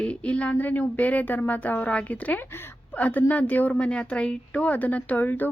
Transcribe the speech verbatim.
ಇಲ್ಲಾಂದರೆ ನೀವು ಬೇರೆ ಧರ್ಮದವರಾಗಿದ್ದರೆ ಅದನ್ನು ದೇವ್ರ ಮನೆ ಹತ್ರ ಇಟ್ಟು ಅದನ್ನು ತೊಳೆದು